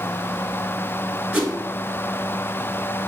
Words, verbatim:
(no speech)